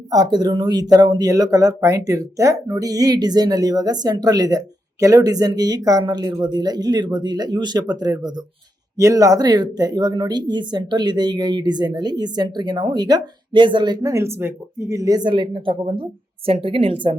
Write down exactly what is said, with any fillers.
ಹಾಕಿದ್ರು ಈ ತರ ಒಂದು ಯೆಲ್ಲೋ ಕಲರ್ ಪಾಯಿಂಟ್ ಇರುತ್ತೆ ನೋಡಿ. ಈ ಡಿಸೈನ್ ಅಲ್ಲಿ ಇವಾಗ ಸೆಂಟ್ರಲ್ ಇದೆ. ಕೆಲವು ಡಿಸೈನ್ಗೆ ಈ ಕಾರ್ನರ್ ಇರ್ಬೋದು, ಇಲ್ಲ ಇಲ್ಲಿ ಇರ್ಬೋದು, ಇಲ್ಲ ಯು ಶೇಪ್ ಹತ್ರ ಇರ್ಬೋದು, ಎಲ್ಲಾದ್ರೂ ಇರುತ್ತೆ. ಇವಾಗ ನೋಡಿ ಈ ಸೆಂಟ್ರಲ್ ಇದೆ. ಈಗ ಈ ಡಿಸೈನ್ ಅಲ್ಲಿ ಈ ಸೆಂಟರ್ಗೆ ನಾವು ಈಗ ಲೇಸರ್ ಲೈಟ್ ನ ನಿಲ್ಲಿಸಬೇಕು. ಈಗ ಲೇಸರ್ ಲೈಟ್ ನ ತಗೊಬಂದು ಸೆಂಟರ್ಗೆ ನಿಲ್ಸೋಣ.